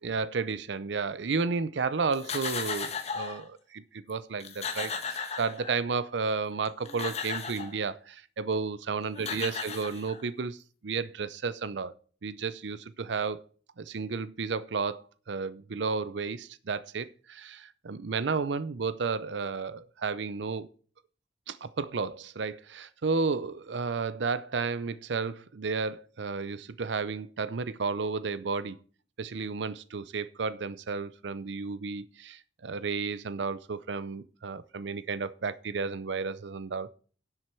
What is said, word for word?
Yeah, tradition. Yeah, even in Kerala also, uh, it, it was like that, right? So at the time of uh, Marco Polo came to India about seven hundred years ago, no people wear dresses and all. We just used to have a single piece of cloth uh, below our waist. That's it. Um, men and women both are uh, having no upper clothes, right? So uh, that time itself they are uh, used to having turmeric all over their body, especially women, to safeguard themselves from the U V uh, rays, and also from uh, from any kind of bacteria and viruses and all.